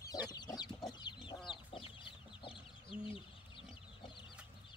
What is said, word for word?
(no speech)